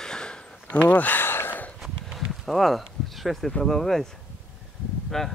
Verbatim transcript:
Вот. Ну ладно, путешествие продолжается. Да.